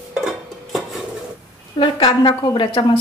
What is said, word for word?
आपला कांदा खोबऱ्याचा मसाला